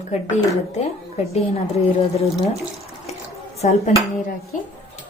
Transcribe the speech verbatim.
ಕಡ್ಡಿ ಇರುತ್ತೆ, ಕಡ್ಡಿ ಏನಾದರೂ ಇರೋದ್ರೂ ಸ್ವಲ್ಪ ನೀರು ಹಾಕಿ